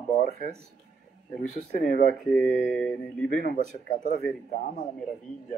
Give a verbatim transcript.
Borges, e lui sosteneva che nei libri non va cercata la verità ma la meraviglia.